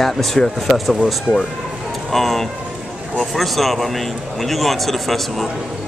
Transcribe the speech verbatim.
Atmosphere at the Festival of Sport? Um, well, first off, I mean, when you go into the festival,